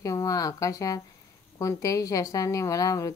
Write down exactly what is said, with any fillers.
किंवा आकाशात कोणत्याही शस्त्राने मला मृत्यू